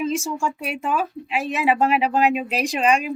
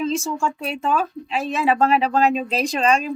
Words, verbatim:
Isukat ko ito. Ayan, abangan-abangan nyo guys yung aking